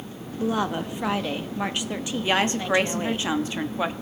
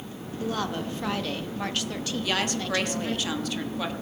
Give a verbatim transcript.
Lava, Friday, March thirteenth. The eyes of Grace and her chums turned